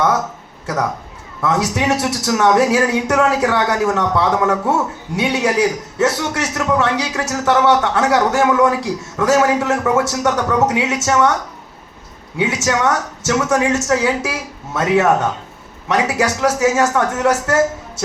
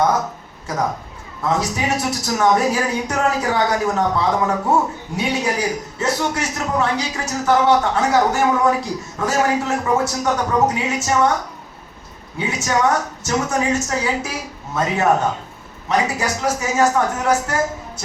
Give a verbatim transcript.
కదా. ఈ స్త్రీని చూచుచున్నావే, నేను ఇంటిలోనికి రాగా నీవు నా పాదములకు నీళ్ళు ఇయ్యలేదు. యేసుక్రీస్తు ప్రభువును అంగీకరించిన తర్వాత, అనగా హృదయంలోనికి హృదయం ఇంటిలోకి ప్రభు వచ్చిన తర్వాత ప్రభుకి నీళ్ళు ఇచ్చావా? నీళ్ళు ఇచ్చావా? చెంబుతో నీళ్ళు ఇచ్చా ఏంటి? మర్యాద. మన ఇంటి గెస్టులు వస్తే ఏం చేస్తాం? అతిథులు వస్తే